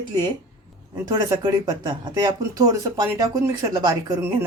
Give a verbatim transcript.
घेतली आहे आणि थोडासा कढीपत्ता. आता आपण थोडंसं पाणी टाकून मिक्सरला बारीक करून घेणार.